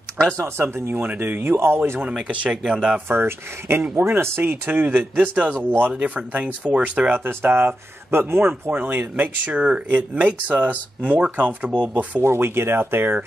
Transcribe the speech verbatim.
That's not something you want to do. You always want to make a shakedown dive first. And we're going to see, too, that this does a lot of different things for us throughout this dive. But more importantly, it makes sure it makes us more comfortable before we get out there